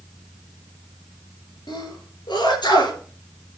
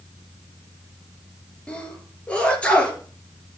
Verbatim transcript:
(no speech)